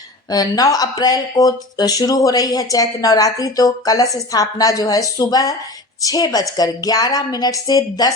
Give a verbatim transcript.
नौ अप्रैल को शुरू हो रही है चैत्र नवरात्रि। तो कलश स्थापना जो है सुबह छः बजकर ग्यारह मिनट से दस